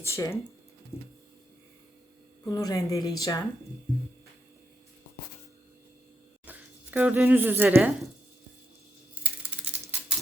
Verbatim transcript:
için bunu rendeleyeceğim. Gördüğünüz üzere